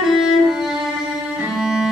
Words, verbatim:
(no speech)